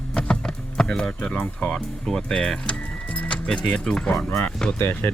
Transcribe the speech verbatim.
เดี๋ยวเราจะลองถอดตัวแต่ไปเทสดูก่อนว่าตัวแต่ใช้